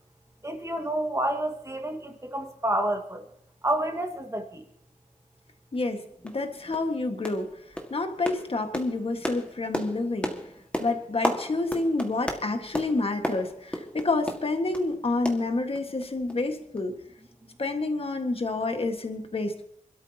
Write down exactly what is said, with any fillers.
If you know why you're saving, it becomes powerful. Awareness is the key. Yes, that's how you grow, not by stopping yourself from living, but by choosing what actually matters. Because spending on memories isn't wasteful, spending on joy isn't wasteful.